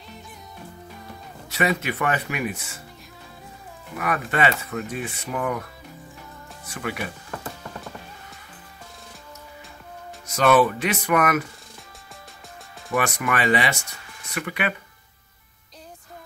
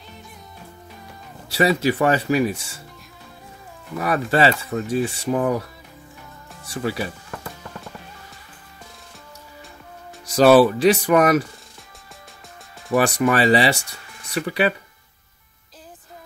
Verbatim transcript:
twenty-five minutes. Not bad for this small supercat. So this one was my last supercat.